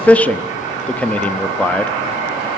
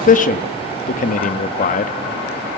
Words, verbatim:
Fishing, the Canadian replied.